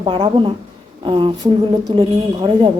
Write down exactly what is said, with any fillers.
বাড়াবো না, ফুলগুলো তুলে নিয়ে ঘরে যাব।